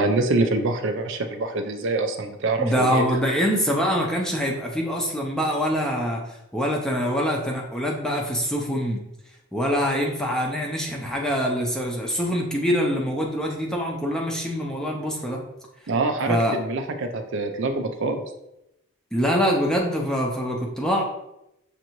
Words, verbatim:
الناس اللي في البحر ماشية في البحر دي ازاي اصلا بتعرف ده ايه؟ ده انسى بقى، ما كانش هيبقى فيه اصلا بقى ولا ولا تنا ولا تنقلات بقى في السفن، ولا ينفع ن- نشحن حاجه. الس- السفن الكبيره اللي موجوده دلوقتي دي طبعا كلها ماشيين بموضوع البوصله ده. اه، حركة الملاحة كانت هتتلخبط خالص. لا لا بجد، ف- فكنت بقى